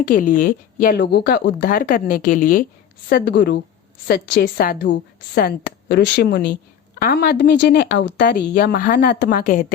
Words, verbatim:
के लिए या लोगों का उद्धार करने के लिए सद्गुरु, सच्चे साधु, संत, ऋषि मुनि, आम आदमी जिन्हें अवतारी या महान आत्मा कहते